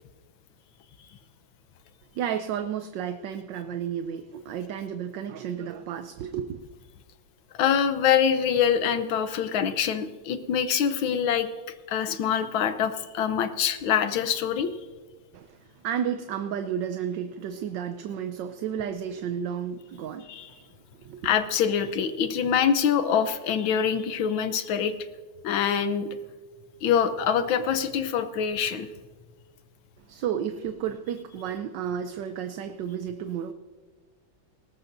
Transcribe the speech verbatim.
Yeah, it's almost like time travel in a way, a tangible connection to the past. A very real and powerful connection. It makes you feel like a small part of a much larger story. And it's humble you, doesn't it, to see the achievements of civilization long gone. Absolutely. It reminds you of enduring human spirit and your our capacity for creation. So, if you could pick one uh, historical site to visit tomorrow,